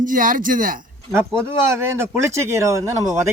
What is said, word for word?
இஞ்சி அரைச்சதை நான் பொதுவாகவே இந்த புளிச்சக்கீரை வந்து நம்ம வதக்கி